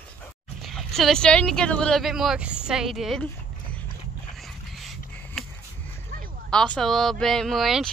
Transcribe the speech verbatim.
So they're starting to get a little bit more excited. Also a little bit more interested.